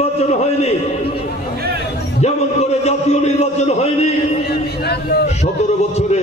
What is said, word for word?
নির্বাচন হয়নি, যেমন করে জাতীয় নির্বাচন হয়নি সতেরো বছরে